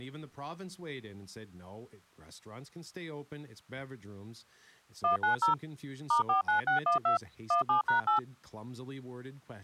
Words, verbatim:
Even the province weighed in and said, no, it, restaurants can stay open. It's beverage rooms. So there was some confusion. So I admit it was a hastily crafted, clumsily worded question.